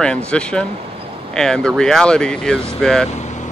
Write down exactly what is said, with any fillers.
transition, and the reality is that